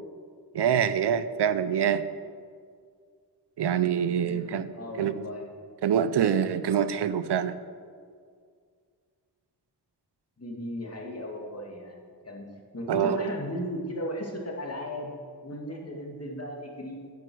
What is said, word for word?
ياه! ياه! فعلًا ياه! يعني كان آه كانت والله. كان وقت كان وقت حلو فعلًا. دي دي حقيقة والله يعني كان من كتر ما آه. إحنا بننزل كده وحصة الألعاب وإن إحنا ننزل بقى نجري